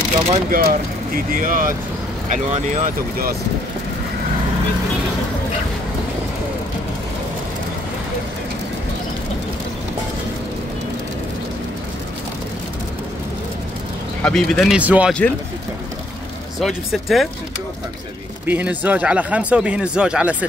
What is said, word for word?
كمانجر، تيديات، علوانيات وقداس. حبيبي ذني الزواجل؟ زوج بستة؟ ستة وخمسة بيهن الزوج على خمسة وبيهن الزوج على ستة.